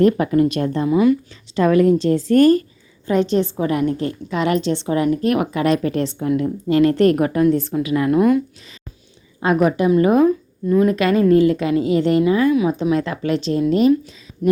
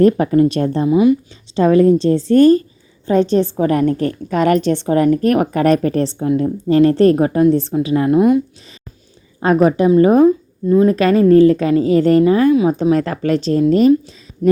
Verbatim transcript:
పక్కన ఉంచేద్దాము. Stove వెలిగించేసి fry చేసుకోవడానికి కారాలు చేసుకోవడానికి ఒక కడాయి పెట్టేసుకోండి. నేనైతే ఈ గొట్టం తీసుకుంటున్నాను. ఆ గొట్టంలో నూనె కానీ నీళ్ళు కానీ ఏదైనా మొత్తం అయితే అప్లై చేయండి.